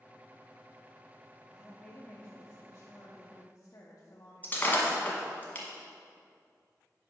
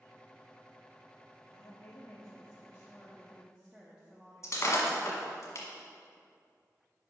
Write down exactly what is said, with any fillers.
Well, maybe they just switched her over to being the sir so long as she was happy.